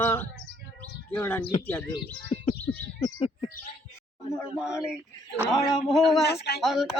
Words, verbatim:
કેવડા ગીત્યા દેવું